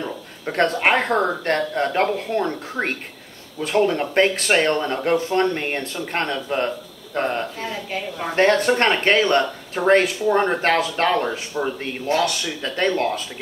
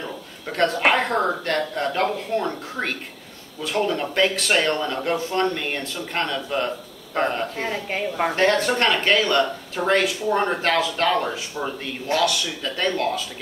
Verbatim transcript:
Because I heard that uh, Double Horn Creek was holding a bake sale and a GoFundMe and some kind of uh, uh, had a gala. They had some kind of gala to raise four hundred thousand dollars for the lawsuit that they lost against